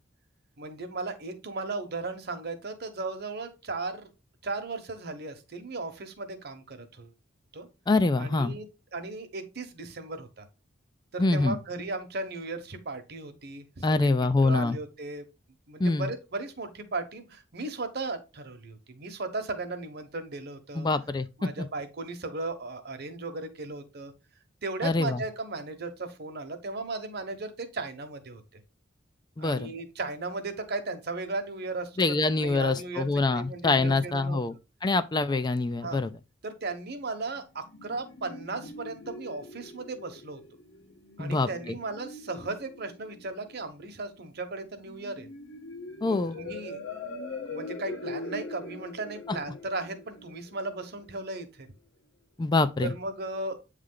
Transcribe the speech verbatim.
म्हणजे मला एक तुम्हाला उदाहरण सांगायचं तर जवळ-जवळ चार चार वर्ष झाली असतील. मी ऑफिसमध्ये काम करत होतो अरे वाह! हां. आणि आणि एकतीस डिसेंबर होता. तर हं, तेव्हा हं. घरी आमच्या न्यू इयरची पार्टी होती. सगळे अरे वाह! हो मित्र ना. आले होते. म्हणजे हं. बरेच बरीच मोठी पार्टी मी स्वतः ठरवली होती. मी स्वतः सगळ्यांना निमंत्रण दिलं होतं. बापरे! माझ्या बायकोनी सगळं अ, अरेंज वगैरे केलं होतं. तेवढ्यात अरे वाह! माझ्या एका मॅनेजरचा फोन आला. तेव्हा माझे मॅनेजर ते चायनामध्ये होते. बरं. आणि चायनामध्ये तर काय त्यांचा वेगळा न्यू इयर असतो ना, वेगळा त्यांना न्यू इयर या न्यू असतो. इयरचं हो ना. काही म्हणजे चायनाचा घेणं-देणं हो नव्हतं. आणि आपला वेगळा न्यू इयर. हां, बरोबर. तर त्यांनी मला अकरा पन्नास पर्यंत मी ऑफिसमध्ये बसलो होतो. आणि त्यांनी बापरे! मला सहज एक प्रश्न विचारला, की "अमरीश आज तुमच्याकडे तर न्यू इयर आहे. हो. मग तुम्ही म्हणजे काही प्लॅन नाही का?" मी म्हटलं, "नाही प्लॅन तर आहेत, पण तुम्हीच मला बसवून ठेवलंय इथे." बापरे! तर मग अ